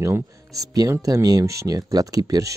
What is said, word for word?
spięte mięśnie klatki piersiowej.